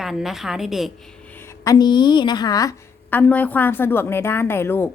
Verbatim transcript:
กันนะคะเด็กๆอันนี้นะคะอำนวยความสะดวกในด้านใดลูก